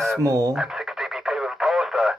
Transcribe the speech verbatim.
Small. M sixty B P with a Polestar.